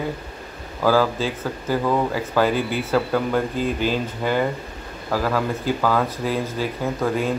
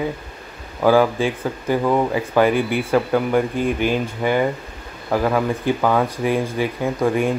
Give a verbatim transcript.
और आप देख सकते हो एक्सपायरी बीस सितंबर की, रेंज है अगर हम इसकी पाँच रेंज देखें तो रेंज